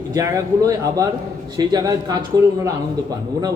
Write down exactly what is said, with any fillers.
জায়গাগুলোয় আবার সেই জায়গায় কাজ করে ওনারা আনন্দ পান। ওনারা